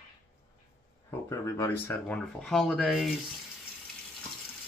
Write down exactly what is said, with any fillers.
Hope everybody's had wonderful holidays.